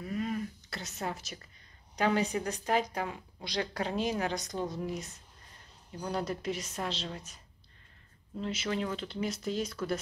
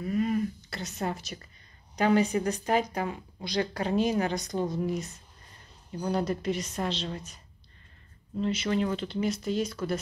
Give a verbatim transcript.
М-м, красавчик. Там, если достать, там уже корней наросло вниз. Его надо пересаживать. Ну, еще у него тут место есть, куда